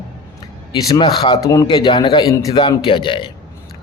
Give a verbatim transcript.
इसमें खातून के जाने का इंतज़ाम किया जाए।